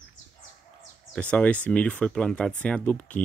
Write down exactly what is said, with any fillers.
Pessoal, esse milho foi plantado sem adubo químico.